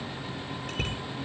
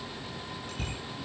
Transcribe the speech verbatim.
(no speech)